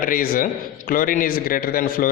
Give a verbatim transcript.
is chlorine is greater than fluorine.